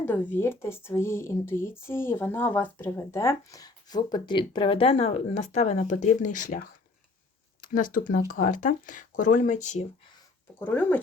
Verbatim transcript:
Довіртесь своїй інтуїції, вона вас приведе, в, приведе на, наставить на потрібний шлях. Наступна карта – король мечів. По королю мечів